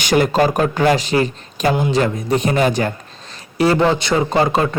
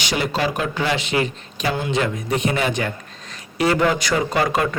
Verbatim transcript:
সালে কর্কট রাশির কেমন যাবে দেখে নেওয়া যাক। এবছর কর্কট